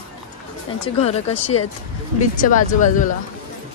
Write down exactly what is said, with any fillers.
त्यांची घरं कशी आहेत बीचच्या बाजूबाजूला.